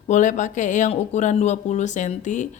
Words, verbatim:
Boleh pakai yang ukuran dua puluh sentimeter